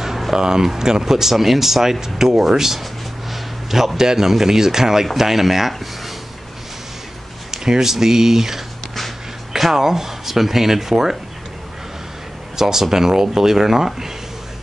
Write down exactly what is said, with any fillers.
Um, I'm going to put some inside the doors to help deaden them. I'm going to use it kind of like Dynamat. Here's the cowl. It's been painted for it. It's also been rolled, believe it or not.